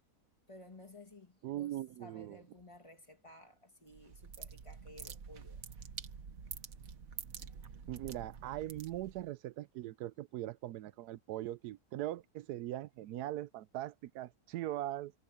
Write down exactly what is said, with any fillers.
Pero no sé si vos sabes de Mm, alguna receta así súper rica que lleve pollo. Mira, hay muchas recetas que yo creo que pudieras combinar con el pollo, que creo que serían geniales, fantásticas, chivas.